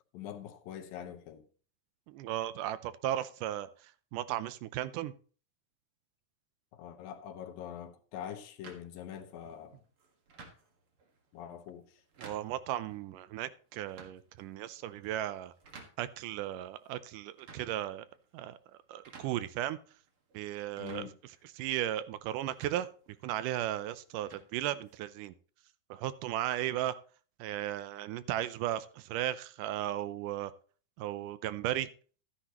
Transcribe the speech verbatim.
ومطبخ كويس يعني وحلو. اه طب تعرف آه، مطعم اسمه كانتون؟ آه لا برضه انا كنت عايش من زمان فمعرفوش. هو مطعم هناك آه، كان يسطا بيبيع اكل آه، اكل كده آه، كوري فاهم. بي- امم. في مكرونه كده بيكون عليها يا اسطى تتبيله بنت لذين. ويحطوا معاها ايه بقى؟ آه، اللي انت عايزه بقى فراخ او او جمبري.